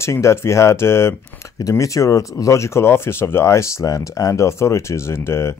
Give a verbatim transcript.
thing that we had uh, with the Meteorological Office of the Iceland and the authorities in the